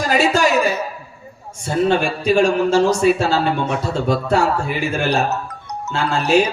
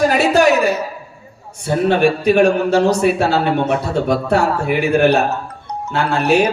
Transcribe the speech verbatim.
ನಡೀತಾ ಇದೆ. ಸಣ್ಣ ವ್ಯಕ್ತಿಗಳ ಮುಂದನೂ ಸಹಿತ ನಾನು ನಿಮ್ಮ ಮಠದ ಭಕ್ತ ಅಂತ ಹೇಳಿದ್ರಲ್ಲ, ನಾನು ಅಲ್ಲೇ